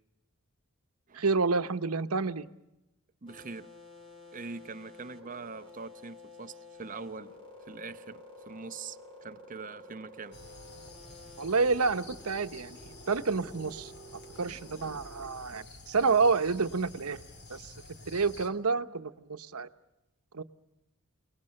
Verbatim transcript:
خير والله الحمد لله، انت عامل ايه؟ بخير. ايه كان مكانك بقى؟ بتقعد فين في الفصل؟ في الاول، في الاخر، في النص؟ كان كده في مكانك؟ والله لا، انا كنت عادي يعني، بالك انه في النص. ما افتكرش ان انا يعني ثانوي او اعدادي اللي كنا في الاخر، بس في ابتدائي والكلام ده كنا في النص عادي. كنا